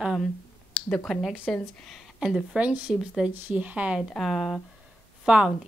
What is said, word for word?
um, the connections and the friendships that she had uh, found